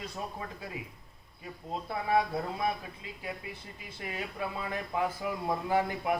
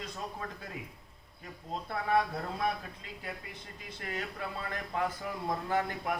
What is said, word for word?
ચોખવટ કરી કે પોતાના ઘરમાં કેટલી કેપેસિટી છે એ પ્રમાણે પાછળ મરનારની પાછળ